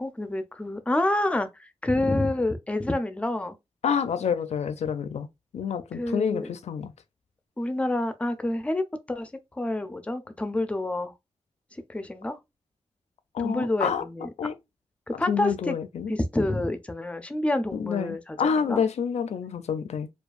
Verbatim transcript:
어 근데 왜 그 아 그 에즈라 밀러. 아 맞아요, 맞아요. 에즈라 밀러. 뭔가 좀 분위기가 그 비슷한 것 같아. 우리나라 아 그 해리포터 시퀄 뭐죠? 그 덤블도어 시퀄인가? 어 덤블도어의 아 비밀. 어 그 판타스틱 덤블도어의 비밀? 비스트 있잖아요. 신비한 네. 동물 아 사전인가? 네. 신비한 동물 사전 네.